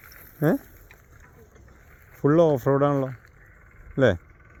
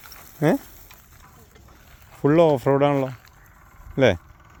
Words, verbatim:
ഏ full of റോഡാണല്ലോ അല്ലേ?